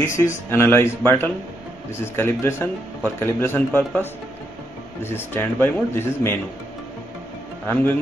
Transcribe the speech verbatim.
This is analyze button. This is calibration for calibration purpose. This is standby mode. This is menu. I am going